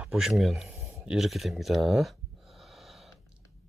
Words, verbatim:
보시면 이렇게 됩니다.